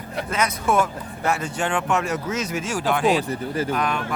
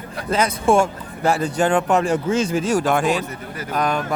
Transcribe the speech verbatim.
let's hope that the general public agrees with you, don't it? Of course they do. They do. Um,